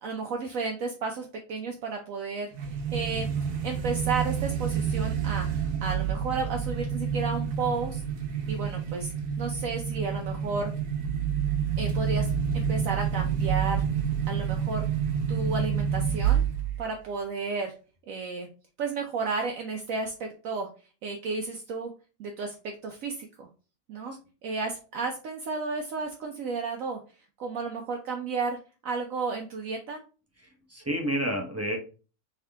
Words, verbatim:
a lo mejor diferentes pasos pequeños para poder eh, empezar esta exposición a, a lo mejor a, a subir ni siquiera un post. Y bueno, pues no sé si a lo mejor eh, podrías empezar a cambiar a lo mejor tu alimentación para poder eh, pues mejorar en este aspecto eh, que dices tú de tu aspecto físico, ¿no? Eh, ¿has, ¿Has pensado eso? ¿Has considerado como a lo mejor cambiar algo en tu dieta? Sí, mira, de